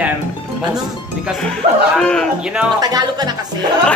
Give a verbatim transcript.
And most, because, uh, you know... Tagalog ka na kasi.